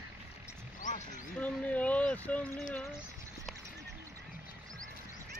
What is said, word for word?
सामने आ, सामने आ।